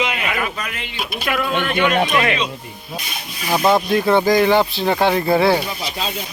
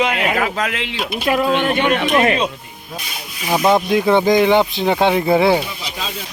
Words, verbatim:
આ બાપ દીકરા બે લાપસી ના કારીગર હે.